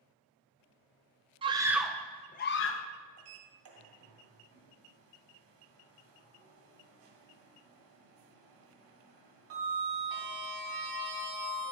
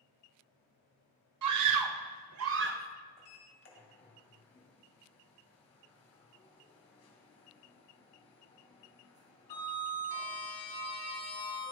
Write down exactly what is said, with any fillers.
(no speech)